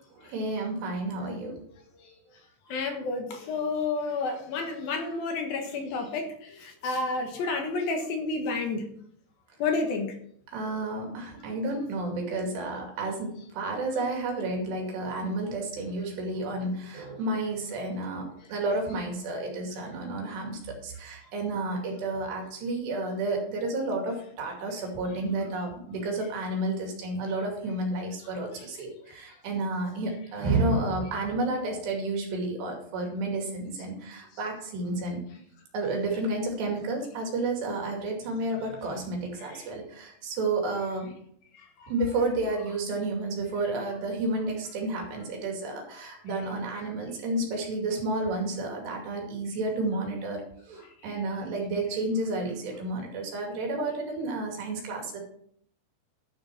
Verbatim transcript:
Hey, I'm fine. How are you? I am good. So, one, one more interesting topic. Uh, should animal testing be banned? What do you think? Uh, I don't know because uh, as far as I have read, like uh, animal testing, usually on mice and uh, a lot of mice, uh, it is done on, on hamsters, and uh, it uh, actually uh, there there is a lot of data supporting that uh, because of animal testing, a lot of human lives were also saved. And uh, you, uh, you know, uh, animal are tested usually or for medicines and vaccines and uh, different kinds of chemicals, as well as uh, I've read somewhere about cosmetics as well. So um, before they are used on humans, before uh, the human testing happens, it is uh, done on animals, and especially the small ones uh, that are easier to monitor, and uh, like their changes are easier to monitor. So I've read about it in uh, science classes